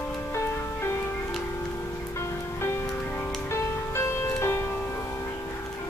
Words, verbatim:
(no speech)